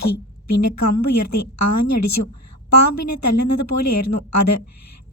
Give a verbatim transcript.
പിന്നെ കമ്പുയർത്തി ആഞ്ഞടിച്ചു. പാമ്പിനെ തല്ലുന്നത് പോലെയായിരുന്നു അത്.